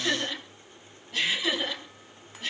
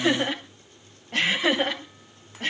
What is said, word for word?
(no speech)